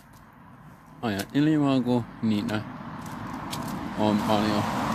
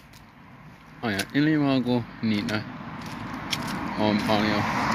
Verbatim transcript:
Aja ilmaa kun niitä on paljon.